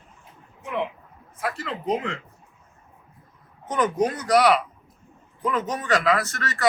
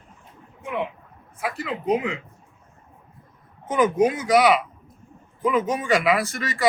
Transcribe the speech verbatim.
この先のゴム、このゴムが、このゴムが何種類か